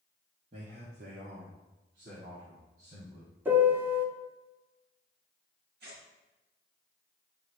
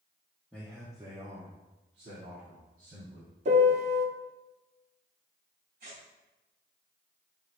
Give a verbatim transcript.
Mayhap they are, said Otto simply.